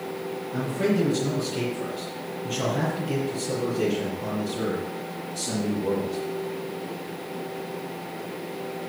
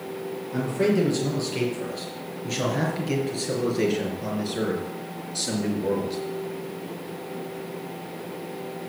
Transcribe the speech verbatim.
I'm afraid there is no escape for us. We shall have to get to civilization upon this earth, some new world.